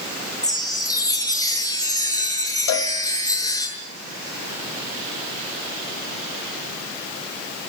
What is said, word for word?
(no speech)